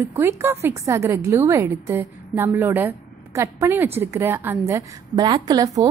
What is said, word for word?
குயிக்காக ஃபிக்ஸ் ஆகிற க்ளூவை எடுத்து நம்மளோட கட் பண்ணி வச்சிருக்கிற அந்த பிளாக் கலர் ஃபோம்